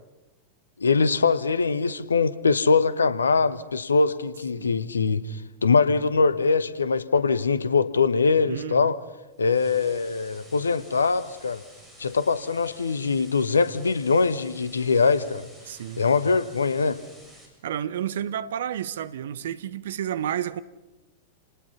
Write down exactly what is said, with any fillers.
eles fazerem isso com pessoas acamadas, pessoas que, que, que, que- do maioria do Nordeste, que é mais pobrezinho, que votou neles e Hum, tal, é, aposentados, cara, já tá passando, eu acho que de duzentos bilhões de, de, de reais, cara. É sim. uma vergonha, né? Cara, eu não sei onde vai parar isso, sabe? Eu não sei o que que precisa mais acontecer